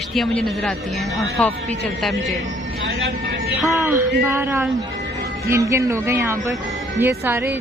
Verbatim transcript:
किश्तियाँ मुझे नज़र आती हैं और खौफ भी चलता है मुझे। हाँ, बहरहाल इंडियन लोग हैं यहाँ पर, ये सारे